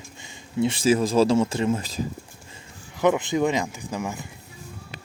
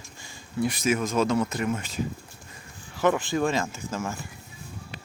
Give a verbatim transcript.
ніж всі його згодом отримають. Хороший варіант, як на мене.